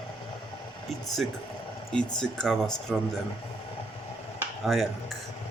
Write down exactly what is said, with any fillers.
I cyk, i cyk kawa z prądem. A jak?